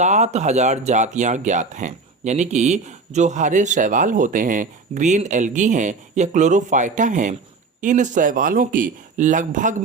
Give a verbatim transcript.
सात हजार जातियां ज्ञात हैं। यानी कि जो हरे शैवाल होते हैं, ग्रीन एल्गी हैं या क्लोरोफाइटा हैं, इन शैवालों की लगभग